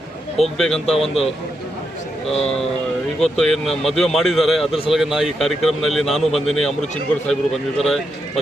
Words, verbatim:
ಹೋಗಬೇಕಂತ ಒಂದು ಇವತ್ತು ಏನು ಮದುವೆ ಮಾಡಿದ್ದಾರೆ, ಅದರ ಸಲುವಾಗಿ ನಾ ಈ ಕಾರ್ಯಕ್ರಮದಲ್ಲಿ ನಾನು ಬಂದೀನಿ, ಅಮೃತ್ ಚಿಂಚೋಳಿ ಸಾಹೇಬರು ಬಂದಿದ್ದಾರೆ.